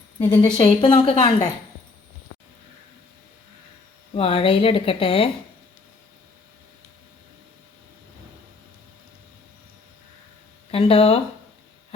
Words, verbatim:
ഇതിൻ്റെ ഷേപ്പ് നമുക്ക് കാണണ്ടേ. വാഴയിലെടുക്കട്ടെ. കണ്ടോ?